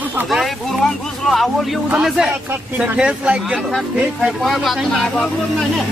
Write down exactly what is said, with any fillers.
এই ভুরবান ঘুষলো আউল ইয়ে উদানে যে ঠেস লাগ গেল ঠিক আছে, কোই বাত না।